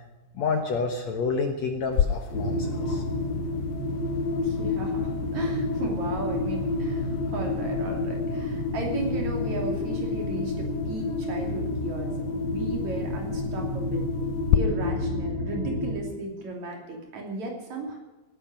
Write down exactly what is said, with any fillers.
Montreal's rolling kingdoms of nonsense. Yeah. Wow, I mean, all right, all right. I think, you know, we have officially reached a peak childhood chaos. We were unstoppable, irrational, ridiculously dramatic, and yet somehow